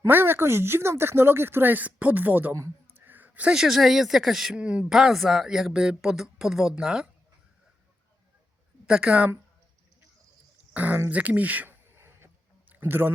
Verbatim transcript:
Mają jakąś dziwną technologię, która jest pod wodą. W sensie, że jest jakaś baza jakby pod, podwodna, taka z jakimiś dronami.